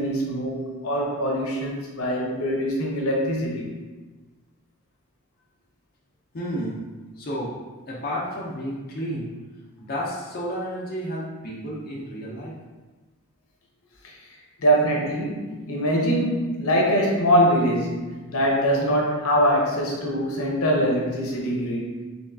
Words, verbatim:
smoke or pollution while producing electricity. Definitely. Imagine like a small village that does not have access to central electricity grid.